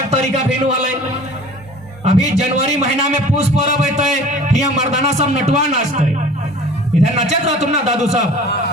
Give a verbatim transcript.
तरीका भेल वाले अभी जनवरी महीना में पुष पर्व होता है, यहाँ मर्दाना सब नटवा नाचते, इधर नचत रह तुम ना दादू साहब।